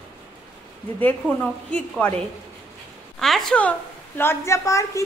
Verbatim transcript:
যে দেখুন ও কি করে। আসো, লজ্জা পাওয়ার কি